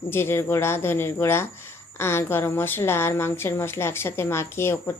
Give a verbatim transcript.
জিরের গুঁড়া, ধনের গুঁড়া, গরম মশলা আর মাংসের মশলা একসাথে মাখিয়ে ওপর